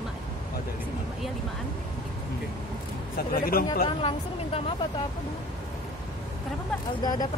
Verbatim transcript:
lima. Oh, ada lima. lima iya limaan. Oke. Okay. Satu Sudah lagi dong. Pernyataan langsung minta maaf atau apa, Bu? Kenapa, Mbak? Udah ada